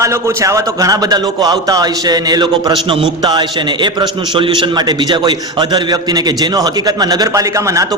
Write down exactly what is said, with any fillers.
લોકો છે આવા તો ઘણા બધા લોકો આવતા હોય છે ને એ લોકો પ્રશ્નો મૂકતા હોય છે ને એ પ્રશ્નનું સોલ્યુશન માટે બીજા કોઈ અધર વ્યક્તિને કે જેનો હકીકતમાં નગરપાલિકામાં ના તો